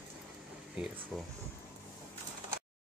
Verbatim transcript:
Beautiful.